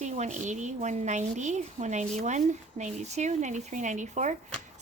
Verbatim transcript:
one eighty, one ninety, one ninety-one, ninety-two, ninety-three, ninety-four.